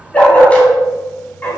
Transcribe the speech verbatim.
(no speech)